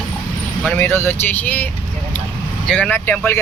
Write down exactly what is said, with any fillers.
మనం ఈరోజు వచ్చేసి జగన్నాథ్ టెంపుల్కి